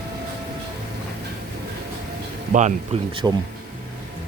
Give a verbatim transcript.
บ้านพึงชม